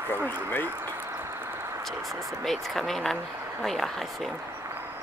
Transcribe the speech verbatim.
Comes the mate. Jesus, the mate's coming. I'm. Oh yeah, I see him.